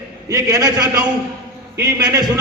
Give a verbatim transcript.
ये कहना चाहता हूं कि मैंने सुना